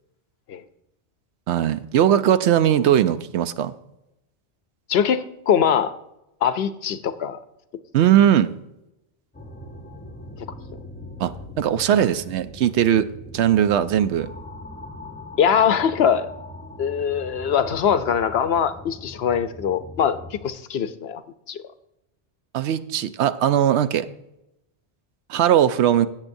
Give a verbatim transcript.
えはい。洋楽はちなみにどういうのを聞きますか？自分結構まあ、アビーチとか好きですうーね。ん。結構聞きます。あ、なんかおしゃれですね。聞いてるジャンルが全部。いやー、なんか、うー、まあ、そうなんですかね。なんかあんま意識してこないんですけど、まあ結構好きですね、アビーチは。アビッチ、あ、あの、なんだっけ、ハローフロム